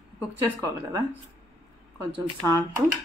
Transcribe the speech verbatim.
Cook చేసుకోవాలి కదా. కొంచెం సాల్ట్,